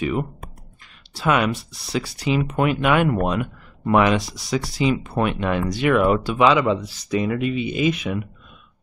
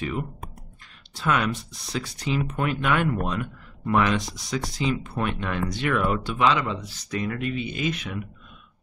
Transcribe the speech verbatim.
two times sixteen point nine one minus sixteen point nine zero divided by the standard deviation